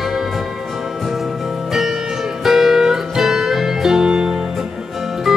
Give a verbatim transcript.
(no speech)